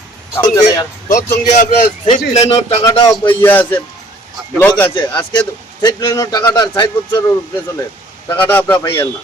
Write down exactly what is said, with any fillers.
তোর সঙ্গে আপনার সেট প্ল্যানের টাকাটা ইয়ে আছে, ব্লক আছে। আজকে সেট প্ল্যানের টাকাটা ষাট বছর উপরে চলে, টাকাটা আপনারা পাইয়েন না।